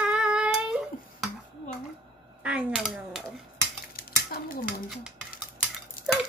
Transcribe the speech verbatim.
뭐? 아니, no, no, no. 싸먹어 먼저.